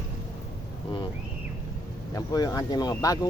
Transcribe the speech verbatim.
Hmm. Yan po yung ating mga bagong